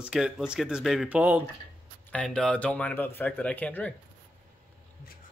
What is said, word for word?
Let's get let's get this baby pulled, and uh, don't mind about the fact that I can't drink.